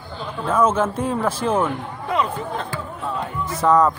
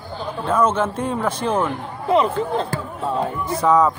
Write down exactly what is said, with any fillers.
Daog ang Team Lasyon sa